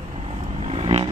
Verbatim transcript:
(no speech)